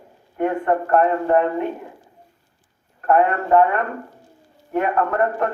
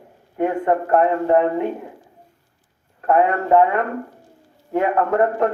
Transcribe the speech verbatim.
ये सब कायम दायम नहीं है। कायम दायम ये अमृत तो